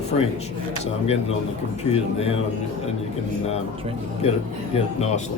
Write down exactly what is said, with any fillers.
French, so I'm getting it on the computer now, and, and you can um, get it get it nicely.